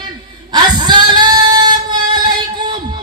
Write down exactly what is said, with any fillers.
Assalamualaikum.